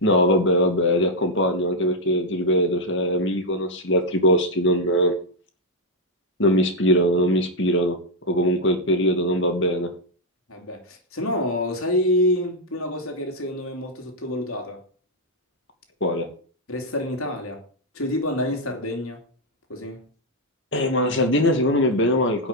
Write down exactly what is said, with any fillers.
No, vabbè, vabbè, ti accompagno anche perché ti ripeto, cioè, Mykonos, gli altri posti non, non mi ispirano, non mi ispirano, o comunque il periodo non va bene. Vabbè. Se no, sai una cosa che secondo me è molto sottovalutata? Quale? Restare in Italia. Cioè, tipo andare in Sardegna, così. Eh, ma la Sardegna secondo me è bene o male